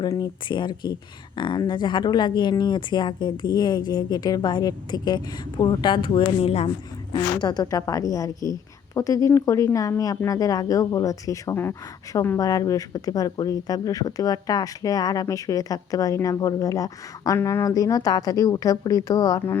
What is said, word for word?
করে নিচ্ছি আর কি। ঝাড়ু লাগিয়ে নিয়েছি আগে, দিয়ে এই যে গেটের বাইরের থেকে পুরোটা ধুয়ে নিলাম যতটা পারি আর কি। প্রতিদিন করি না, আমি আপনাদের আগেও বলেছি সোমবার আর বৃহস্পতিবার করি। তা বৃহস্পতিবারটা আসলে আর আমি শুয়ে থাকতে পারি না ভোরবেলা, অন্যান্য দিনও তাড়াতাড়ি উঠে পড়ি, তো অন্যান্য